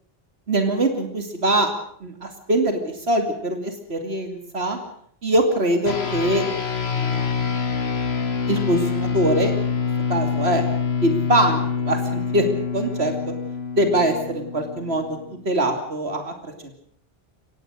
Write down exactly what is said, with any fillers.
Nel momento in cui si va, mhmm, a spendere dei soldi per un'esperienza, io credo che il consumatore, in questo caso è il fan che va a sentire il concerto, debba essere in qualche modo tutelato a a trecento